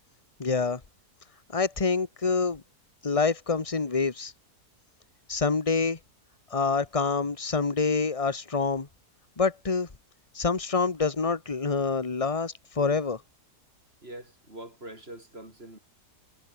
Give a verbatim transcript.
Yeah, I think uh, life comes in waves. Someday are calm, someday are storm, but uh, some storm does not uh, last forever. Yes, work pressures comes in.